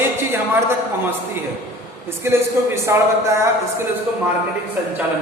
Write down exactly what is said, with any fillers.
ये चीज हमारे तक पहुंचती है। इसके लिए इसको विशाल बताया, इसके लिए इसको मार्केटिंग संचालन